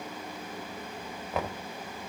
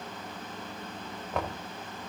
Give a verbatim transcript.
(no speech)